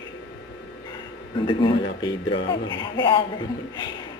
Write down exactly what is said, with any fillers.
Nandik na. Malaki drama.